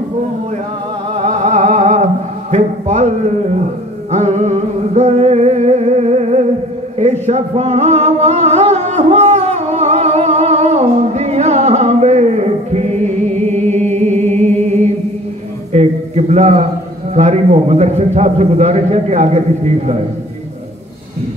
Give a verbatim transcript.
होया फिर पल अंदर शफावा हो दिया वेखी एक किबला कारी मोहम्मद अरशद साहब से गुजारिश है कि आगे तशरीफ लाए।